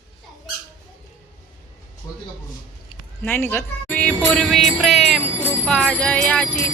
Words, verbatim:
नाही निघत. पूर्वी प्रेम कृपा जयाची